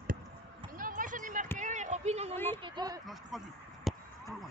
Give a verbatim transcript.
Non, moi j'en ai marqué un et Robin en a marqué deux. Non, je t'ai pas vu. Trop loin.